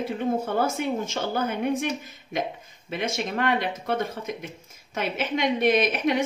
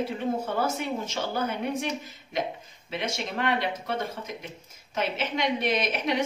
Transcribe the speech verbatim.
اللوم وخلاصي وان شاء الله هننزل، لا بلاش يا جماعه الاعتقاد الخاطئ ده. طيب احنا اللي احنا لازم